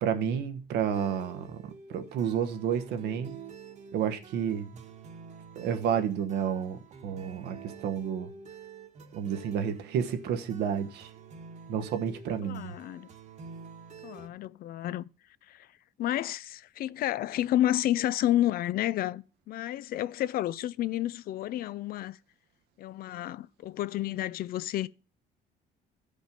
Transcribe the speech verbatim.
Pra mim, pra, pra, pros outros dois também, eu acho que é válido, né, o, o, a questão do, vamos dizer assim, da reciprocidade. Não somente pra mim. Claro, claro, claro. Mas fica, fica uma sensação no ar, né, Gá? Mas é o que você falou, se os meninos forem, é uma, é uma oportunidade de você